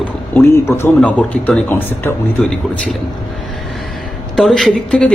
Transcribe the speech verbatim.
উনি প্রথম নগর কীর্তনের কনসেপ্টটা উনি তৈরি করেছিলেন। তাহলে সেদিক থেকে